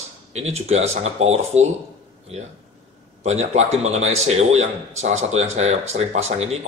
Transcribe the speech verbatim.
Ini juga sangat powerful, ya. Banyak plugin mengenai S E O yang salah satu yang saya sering pasang ini